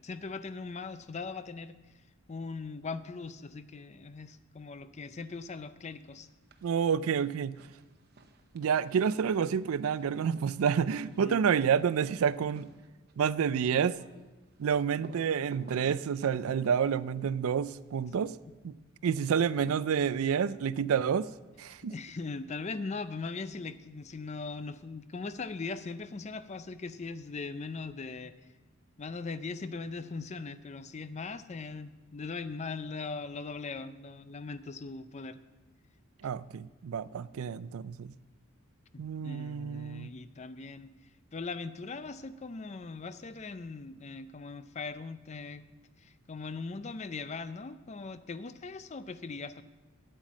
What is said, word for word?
siempre va a tener un mouse, su dado va a tener un OnePlus, así que es como lo que siempre usan los clérigos. Oh, ok, ok. Ya, quiero hacer algo así porque tengo que ver con apostar. Otra una habilidad donde si saco un más de diez, le aumente en tres, o sea, al, al dado le aumenta en dos puntos. Y si sale menos de diez, le quita dos. Tal vez no, pero más bien si, le, si no, no... Como esta habilidad siempre funciona, puede hacer que si es de menos de... Menos de diez simplemente funcione, pero si es más, eh, le doy más, lo, lo dobleo, lo, le aumento su poder. Ah, ok, va, va, ¿qué entonces? Mm. Eh, y también... Pero la aventura va a ser como... Va a ser en, eh, como en Faerun, eh, como en un mundo medieval, ¿no? Como, ¿te gusta eso o preferirías